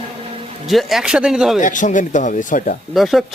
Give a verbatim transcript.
যে একসাথে নিতে হবে, একসঙ্গে নিতে হবে ছয়টা। দর্শক